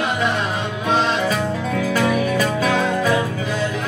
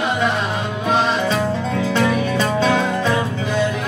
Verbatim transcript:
(no speech)